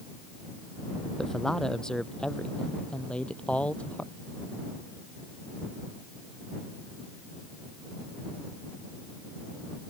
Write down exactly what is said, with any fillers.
But Falada observed everything and laid it all to heart.